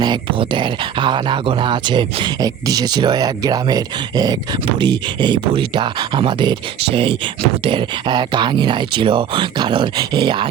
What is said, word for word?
অনেক ভূতের আনাগোনা আছে। এক দেশে ছিল এক গ্রামের এক বুড়ি। এই বুড়িটা আমাদের সেই ভূতের এক আঙিনায় ছিল, কারণ এই